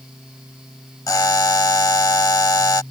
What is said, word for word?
(no speech)